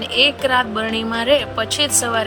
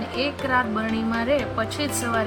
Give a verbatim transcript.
એક રાત બરણીમાં રહે પછી જ સવારે